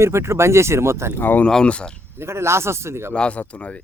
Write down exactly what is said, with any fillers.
మీరు పెట్టుడు బంద్ చేసారు మొత్తాన్ని. అవును అవును సార్, ఎందుకంటే లాస్ వస్తుంది, లాస్ వస్తున్నది.